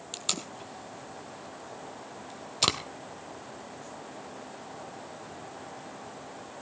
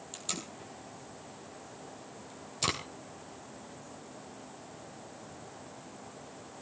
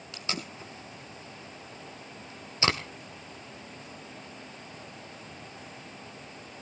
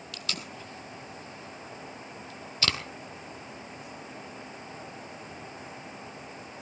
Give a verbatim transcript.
(no speech)